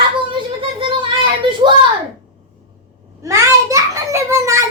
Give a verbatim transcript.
Abu, مش بتنزلوا معايا المشوار. معايا دايما اللي بنعزل.